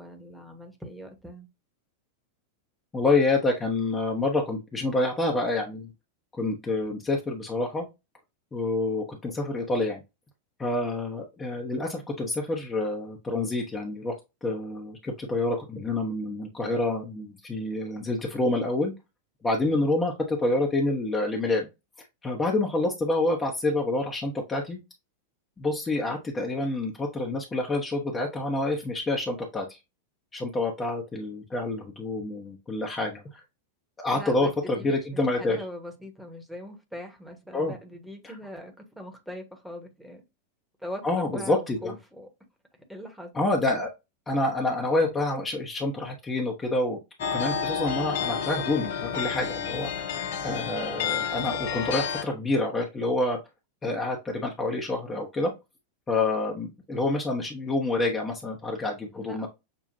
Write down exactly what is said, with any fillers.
والّا عملت إيه وقتها؟ والله ياه! كان مرّة كنت مش من ضيّعتها بقى يعني، كنت مسافر بصراحة، وكنت مسافر إيطاليا يعني، ف آآ للأسف كنت مسافر ترانزيت يعني، رُحت ركبت طيارة كنت من هنا من من القاهرة في نزلت في روما الأول، وبعدين من روما خدت طيارة تاني ل لميلانو، فبعد ما خلّصت بقى وواقف على السير بقى بادوّر على الشنطة بتاعتي، بُصّي قعدت تقريبًا فترة الناس كلّها خدت الشُّنط بتاعتها وأنا واقف مش لاقي الشنطة بتاعتي، الشنطة بقى بتاعة ال فيها الهدوم وكل حاجة، قعدت لأ، أدوّر بس فترة دي كبيرة مش جدًا مش ما حاجة لقيتهاش. بسيطة، مش زي مفتاح مثلًا، لأ، آه. دي دي كده قصة مختلفة خالص يعني، توتر آه بقى بالضبط ده وخوف و إيه اللي حصل؟ آه، ده أنا أنا أنا واقف بقى ش الشنطة راحت فين وكده و وكمان خصوصًا إن أنا أنا فيها هدومي، فيها كل حاجة، اللي هو آآ أنا وكنت رايح فترة كبيرة، رايح اللي هو آآ قاعد تقريبًا حوالي شهر أو كده، ف اللي هو مثلًا مش يوم وراجع مثلًا، فهارجع أجيب هدوم لأ، مث